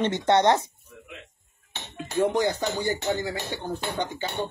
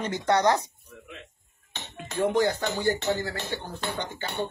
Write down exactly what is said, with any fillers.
invitadas. Yo voy a estar muy ecuánimemente con ustedes platicando